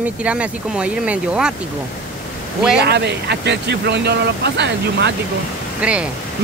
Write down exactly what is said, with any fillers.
Me tirame así como irme en diomático. Bueno, a ver, aquel chiflón yo no lo pasa en diomático. ¿Cree?